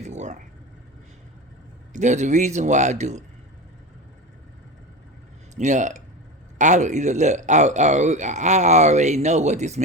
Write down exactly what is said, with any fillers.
everywhere. There's a reason why I do it. You know, I, look, I, I, I already know what this means.